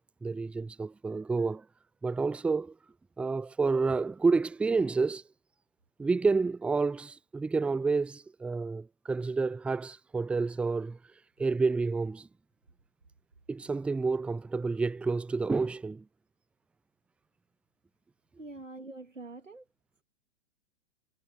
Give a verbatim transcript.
the regions of uh, Goa, but also uh, for uh, good experiences, we can also we can always uh, consider huts, hotels, or Airbnb homes. It's something more comfortable yet close to the ocean. Yeah, you're right. And